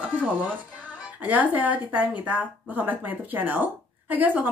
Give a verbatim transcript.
Aku vlog. 안녕하세요, Tita 입니다. Welcome back to my YouTube channel. Hi guys, welcome